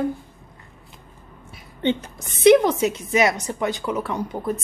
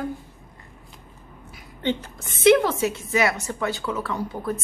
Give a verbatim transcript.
Então, se você quiser, você pode colocar um pouco de